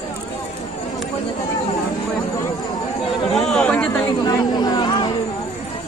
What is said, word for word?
கொஞ்சம் தள்ளி